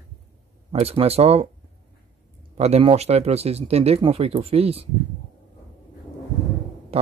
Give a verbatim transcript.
Mas como é só para demonstrar para vocês entenderem como foi que eu fiz.